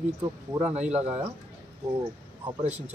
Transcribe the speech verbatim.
भी तो पूरा नहीं लगाया, वो ऑपरेशन